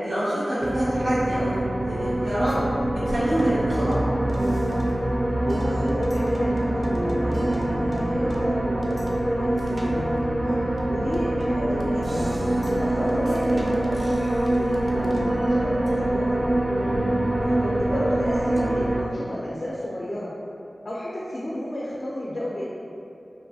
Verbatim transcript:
الأنشطة اللي فيها تحدي أو اختيارات بتخلّيهم يركّزوا أكتر. بُص، فكرة إنه مثلًا يختاروا أنشطة تناسب سنهم، ودي حلوة جدًا، وخاصةً يعني لو بيرشحوا يختاروا أنشطة تناسب وقتهم. فكنت برضه تقسّموا الأنشطة لأجزاء صغيرة، أو حتى تسيبوهم هم يختاروا يبدأوا بإيه.